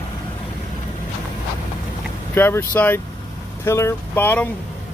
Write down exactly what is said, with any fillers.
Driver's side pillar bottom